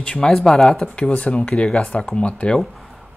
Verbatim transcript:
mais barata, porque você não queria gastar como hotel,